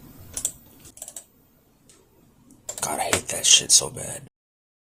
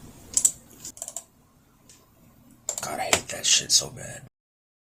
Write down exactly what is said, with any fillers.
God, I hate that shit so bad.